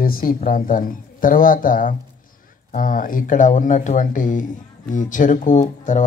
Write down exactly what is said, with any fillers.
చేసి ప్రాంతాన్ని తర్వాత ఇక్కడ ఉన్నటువంటి ఈ చెరుకు తర్వాత